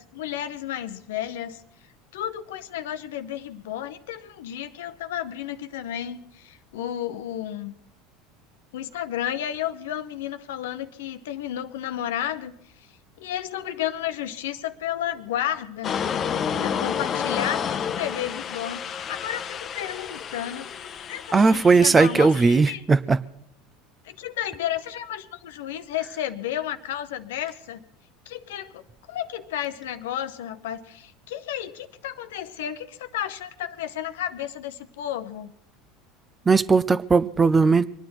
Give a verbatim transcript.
mulheres mais velhas, tudo com esse negócio de bebê reborn. E teve um dia que eu tava abrindo aqui também o, o, o Instagram, e aí eu vi uma menina falando que terminou com o namorado e eles estão brigando na justiça pela guarda compartilhada do bebê reborn. Agora eu fico perguntando... Ah, foi esse aí que eu vi. Que doideira! Você já imaginou que o juiz recebeu uma causa dessa? Que que ele... Como é que tá esse negócio, rapaz? O que que é, que que tá acontecendo? O que que você tá achando que tá acontecendo na cabeça desse povo? Não, esse povo tá com pro- problema